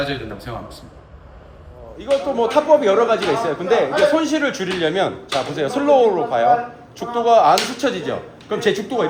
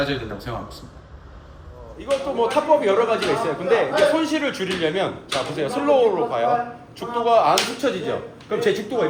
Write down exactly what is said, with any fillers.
해야 된다고 생각하고 있습니다. 어, 이것도 뭐 타법이 여러 가지가 있어요. 근데 이제 손실을 줄이려면 자 보세요. 슬로우로 가요. 죽도가 안 스쳐지죠. 그럼 제 죽도가